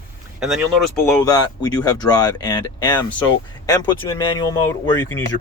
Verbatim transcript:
And then you'll notice below that we do have drive and M. So M puts you in manual mode where you can use your